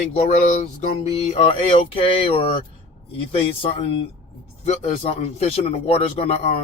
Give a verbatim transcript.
think Glorilla's gonna be uh, a-okay, or you think something something fishing in the water is gonna um